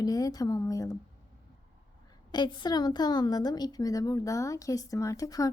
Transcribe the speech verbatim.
Böyle tamamlayalım. Evet, sıramı tamamladım. İpimi de burada kestim artık. Farklı